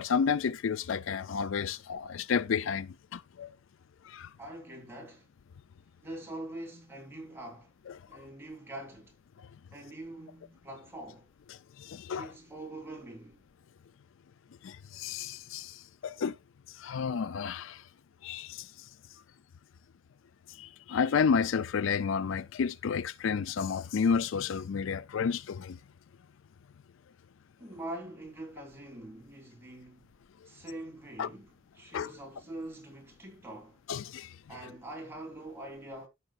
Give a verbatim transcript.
Sometimes it feels like I am always uh, a step behind. I get that. There's always a new app, a new gadget, a new platform. It's overwhelming. I find myself relying on my kids to explain some of newer social media trends to me. My younger cousin is the same way. She's obsessed with TikTok, and I have no idea